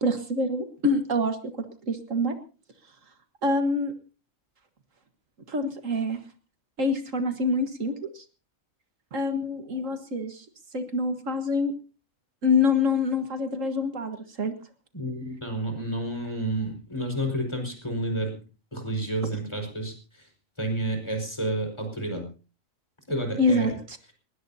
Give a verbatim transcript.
para receber a hóstia, o corpo de Cristo também. Um, pronto, é, é isto de forma assim muito simples. Um, e vocês, sei que não o fazem, não, não, não fazem através de um padre, certo? Não, não, nós não acreditamos que um líder religioso, entre aspas, tenha essa autoridade. Agora, é,